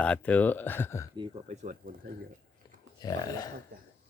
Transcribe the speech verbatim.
าธุดีกว่าไปสวดมนต์ซะเยอะ